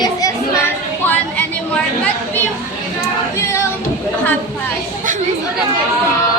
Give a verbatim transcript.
This is not fun anymore, but we will have fun.